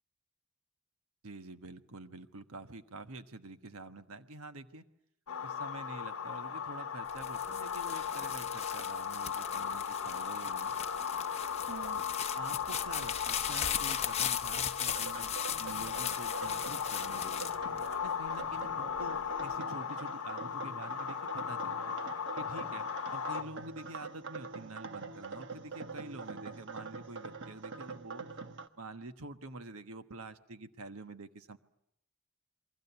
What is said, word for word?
जी, जी। बिल्कुल, बिल्कुल। काफ़ी काफ़ी अच्छे तरीके से आपने बताया कि हाँ, देखिए समय नहीं लगता और देखिए थोड़ा खर्चा भी होता है। देखिए वो एक तरह का ही खर्चा काम है, वो भी कहीं न कहीं फ़ायदा ही होगा। तो आपको क्या लगता है, क्या कोई कदम उठाया कि कहीं न अ, लोगों को जागरूक करने के लिए या कहीं न कहीं ना उनको ऐसी छोटी-छोटी आदतों के बारे में देखिए पता चले कि ठीक है और कई लोगों की देखिए आदत नहीं होती नल बंद करना और क देखिए कई लोग हैं, देखिए मान लीजिए कोई व्यक्ति है, देखिए अगर वो मान लीजिए छोटी उम्र से देखिए वो प्लास्टिक की थैलियों में देखिए सम